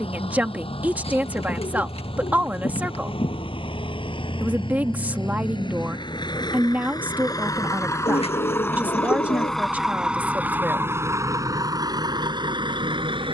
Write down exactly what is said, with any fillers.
and jumping, each dancer by himself, but all in a circle. It was a big sliding door, and now stood open on a crack, just large enough for a child to slip through.